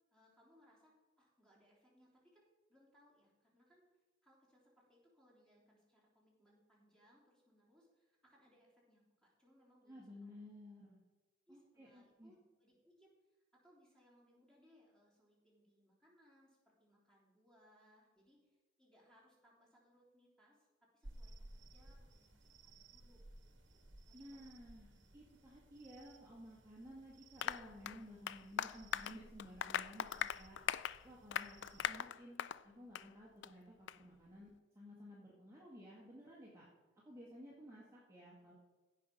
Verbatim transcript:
uh, kamu merasa ah nggak ada efeknya, tapi kan belum tahu ya, karena kan hal kecil seperti itu kalau dijalankan secara komitmen panjang terus menerus akan ada efeknya Kak, cuma memang belum sekarang. Terus okay, uh, okay. itu dikit-dikit, atau bisa yang lebih mudah deh uh, selipin di makanan seperti makan buah. Jadi tidak harus tambah satu rutinitas, tapi sesuaikan aja rutinitas yang ada dulu. Nah, itu tadi ya soal makanan lagi Kak, ya memang belakangan ini makanannya sembarangan Kak. Wah kalau harus diingetin, aku nggak akan tahu tuh ternyata faktor makanan sangat-sangat berpengaruh ya, beneran deh Kak. Aku biasanya tuh masak ya,